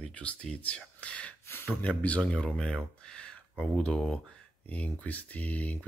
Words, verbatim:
di giustizia. Non ne ha bisogno Romeo. Ho avuto in questi, in